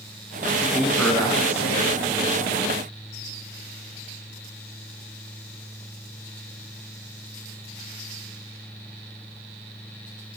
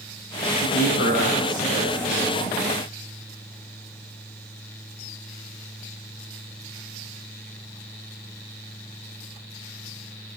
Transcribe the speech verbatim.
Deeper eyes.